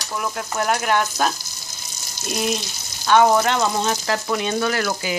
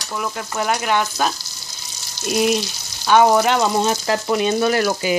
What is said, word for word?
con lo que fue la grasa. Y ahora vamos a estar poniéndole lo que